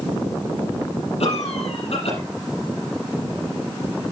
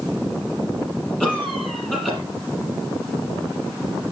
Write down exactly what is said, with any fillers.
(no speech)